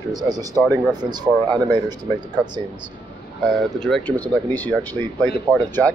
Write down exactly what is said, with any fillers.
As a starting reference for animators to make the cutscenes. Uh, the director, Mister Nakanishi, actually played the part of Jack